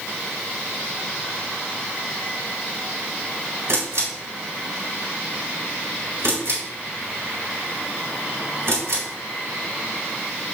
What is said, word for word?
(no speech)